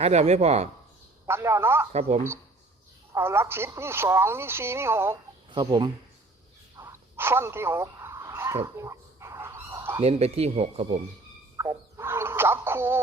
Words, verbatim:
อันเดียวไม่พออันเดียวเนาะครับผมเอาหลักสิบมีสองมีสี่มีหกครับผมฟันที่หกครับเน้นไปที่หกครับผมครับจับคู่